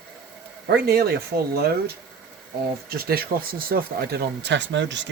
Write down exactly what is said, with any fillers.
very nearly a full load of just dishcloths and stuff that I did on test mode, just